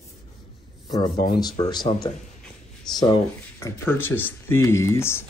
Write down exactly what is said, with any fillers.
or a bone spur, something. So I purchased these